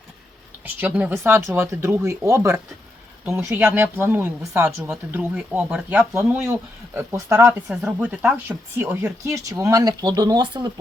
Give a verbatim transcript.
щоб не висаджувати другий оберт, тому що я не планую висаджувати другий оберт. Я планую постаратися зробити так, щоб ці огірки, щоб у мене плодоносили,